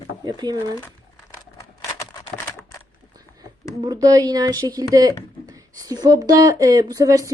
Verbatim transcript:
Yapayım hemen. Burada yine aynı şekilde Sifob'da e, bu sefer